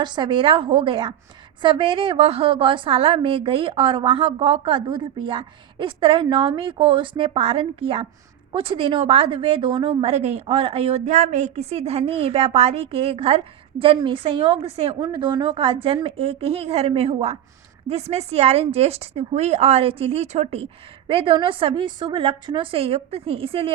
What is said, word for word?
और सवेरा हो गया। सवेरे वह गौशाला में गई और वहाँ गौ का दूध पिया। इस तरह नवमी को उसने पारण किया। कुछ दिनों बाद वे दोनों मर गईं और अयोध्या में किसी धनी व्यापारी के घर जन्मी। संयोग से उन दोनों का जन्म एक ही घर में हुआ, जिसमें सियारिन ज्येष्ठ हुई और चिल्ही छोटी। वे दोनों सभी शुभ लक्षणों से युक्त थीं, इसीलिए